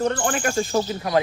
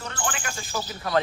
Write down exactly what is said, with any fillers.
অনেক আছে শৌখিন খামারি।